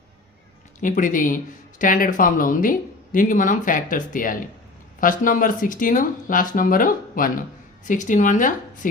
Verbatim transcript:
ఇప్పుడు ఇది స్టాండర్డ్ ఫామ్లో ఉంది, దీనికి మనం ఫ్యాక్టర్స్ తీయాలి. First number sixteen, last number one. Sixteen one జా